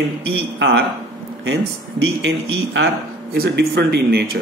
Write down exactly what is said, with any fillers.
N E R, hence D N E R is a different in nature.